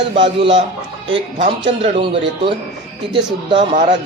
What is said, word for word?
बाजूला एक भामचंद्र डोंगर येतो, तिथे सुद्धा महाराज